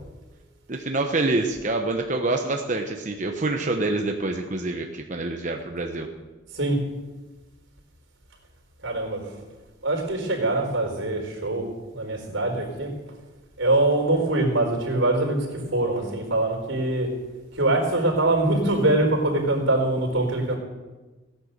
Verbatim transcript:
The Final Feliz, que é uma banda que eu gosto bastante, assim. Eu fui no show deles depois, inclusive, aqui, quando eles vieram pro Brasil. Sim. Caramba, eu acho que eles chegaram a fazer show na minha cidade aqui. Eu não fui, mas eu tive vários amigos que foram, assim, falaram que, que o Axl já estava muito velho para poder cantar no, no tom que ele cantou.